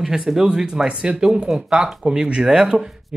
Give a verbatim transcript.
de receber os vídeos mais cedo, ter um contato comigo direto.